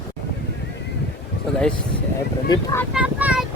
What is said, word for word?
So guys, I have Pradeep.